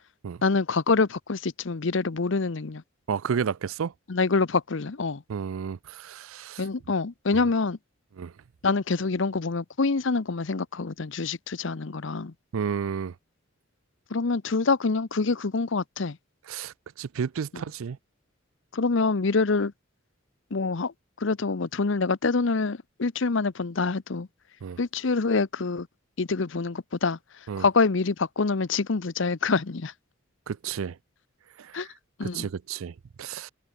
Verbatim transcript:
음. 나는 과거를 바꿀 수 있지만 미래를 모르는 능력. 어, 그게 낫겠어? 나 이걸로 바꿀래. 어. 음, 왜, 어. 음, 왜냐면 음, 나는 계속 이런 거 보면 코인 사는 것만 생각하거든. 주식 투자하는 거랑. 음, 그러면 둘 다 그냥 그게 그건 것 같아. 그치, 음. 비슷비슷하지. 그러면 미래를 뭐 하- 그래도 뭐 돈을 내가 떼돈을 일주일 만에 번다 해도 음, 일주일 후에 그 이득을 보는 것보다 음, 과거에 미리 바꿔놓으면 지금 부자일 거 아니야. 그치, 그치, 음. 그치.